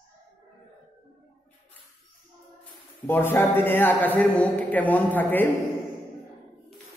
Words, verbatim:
বর্ষার দিনে আকাশের মুখ কেমন থাকে?